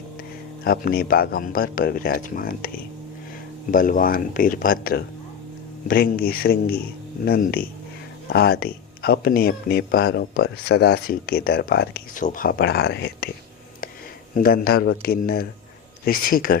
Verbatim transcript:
अपने बागंबर पर विराजमान थे। बलवान वीरभद्र, भृंगी, श्रृंगी, नंदी आदि अपने अपने पैरों पर सदाशिव के दरबार की शोभा बढ़ा रहे थे। गंधर्व, किन्नर, ऋषिगण